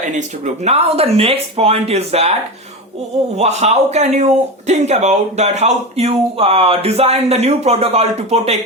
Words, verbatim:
N H two group. Now the next point is that how can you think about that, how you uh, design the new protocol to protect